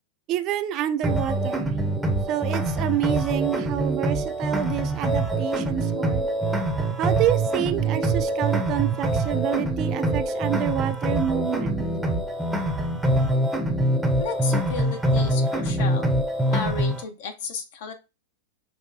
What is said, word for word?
even underwater. So it's amazing how versatile these adaptations are. How do you think exoskeleton flexibility affects underwater movement? Flexibility is crucial. A rigid exoskeleton